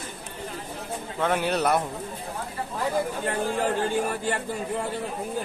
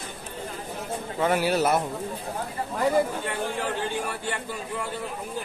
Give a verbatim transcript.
నీళ్ళు లాభం